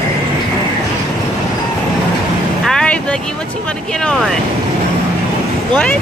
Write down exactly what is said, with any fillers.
All right, Boogie, what you want to get on? What?